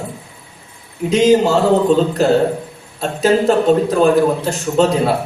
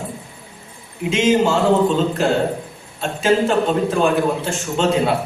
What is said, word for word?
ಇಡೀ ಮಾನವ ಕುಲಕ್ಕೆ ಅತ್ಯಂತ ಪವಿತ್ರವಾಗಿರುವಂಥ ಶುಭ ದಿನ.